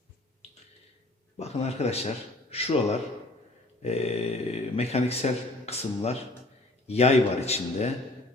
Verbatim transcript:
Bakın arkadaşlar, şuralar e, mekaniksel kısımlar, yay var içinde.